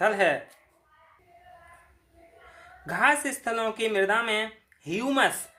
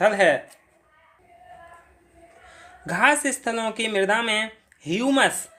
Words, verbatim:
हल है। घास स्थलों की मृदा में ह्यूमस